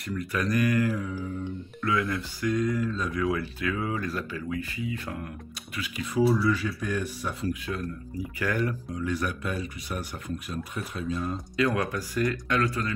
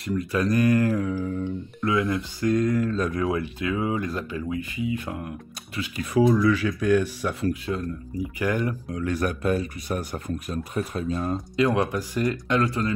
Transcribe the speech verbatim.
simultané, euh, le N F C, la V O L T E, les appels Wi-Fi, enfin tout ce qu'il faut. Le G P S, ça fonctionne nickel. Les appels, tout ça, ça fonctionne très très bien. Et on va passer à l'autonomie.